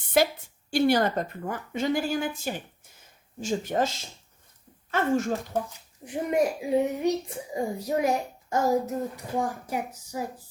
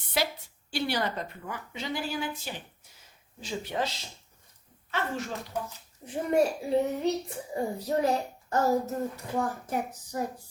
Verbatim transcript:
sept, il n'y en a pas plus loin, je n'ai rien à tirer. Je pioche. À vous, joueur trois. Je mets le huit euh, violet. un, deux, trois, quatre, cinq,